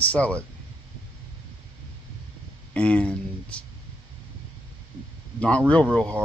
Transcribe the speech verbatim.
sell it. And not real, real hard.